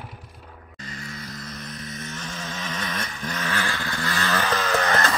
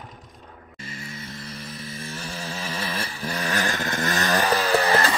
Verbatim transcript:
(no speech)